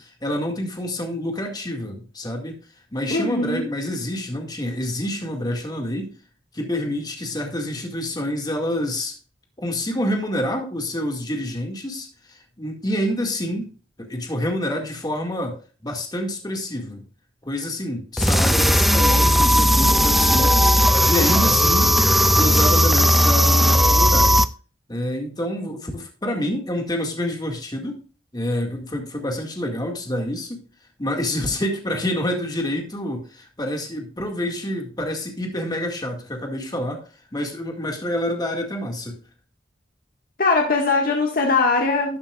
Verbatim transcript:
ela não tem função lucrativa, sabe? Mas tinha uma brecha, Uhum. mas existe, não tinha, existe uma brecha na lei que permite que certas instituições elas consigam remunerar os seus dirigentes e ainda assim, e, tipo, remunerar de forma bastante expressiva. Coisa assim, salários astronômicos, recursos absurdos, e ainda assim usar elementos da comunidade tributária. É, então, para mim, é um tema super divertido. É, foi, foi bastante legal de estudar isso. Mas eu sei que para quem não é do direito, parece que provavelmente parece hiper mega chato, que eu acabei de falar, mas, mas pra galera da área é até massa. Cara, apesar de eu não ser da área,